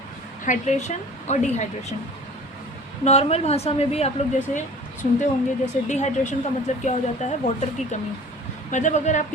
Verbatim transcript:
Hydration और dehydration. Normal भाषा में भी आप लोग जैसे सुनते होंगे, जैसे डिहाइड्रेशन का मतलब क्या हो जाता है, वाटर की कमी। मतलब अगर आप